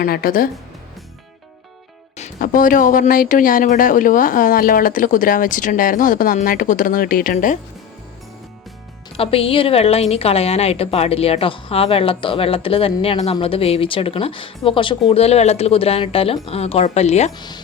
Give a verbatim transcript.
ആണ് കേട്ടത്. അപ്പോൾ ഒരു ഓവർനൈറ്റ് ഞാനിവിടെ ഉലുവ നല്ല വെള്ളത്തിൽ കുതിരാൻ വെച്ചിട്ടുണ്ടായിരുന്നു. അതിപ്പോൾ നന്നായിട്ട് കുതിർന്ന് കിട്ടിയിട്ടുണ്ട്. അപ്പോൾ ഈ ഒരു വെള്ളം ഇനി കളയാനായിട്ട് പാടില്ല കേട്ടോ. ആ വെള്ളത്തോ വെള്ളത്തിൽ തന്നെയാണ് നമ്മളത് വേവിച്ചെടുക്കണം. അപ്പോൾ കുറച്ച് കൂടുതൽ വെള്ളത്തിൽ കുതിരാനിട്ടാലും കുഴപ്പമില്ല.